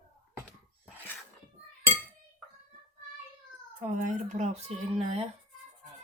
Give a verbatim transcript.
xogaa yar buraabsi celinaya